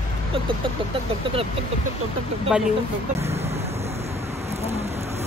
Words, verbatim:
Baliw.